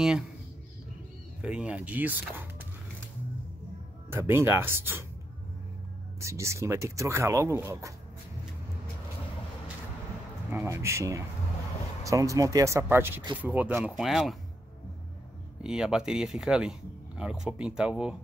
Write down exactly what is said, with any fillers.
Freirinho a disco. Tá bem gasto. Esse disquinho vai ter que trocar logo logo. Olha lá, bichinho. Só não desmontei essa parte aqui porque eu fui rodando com ela. E a bateria fica ali. Na hora que eu for pintar eu vou